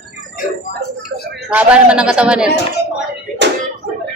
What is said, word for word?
Haba naman ang katawan nito.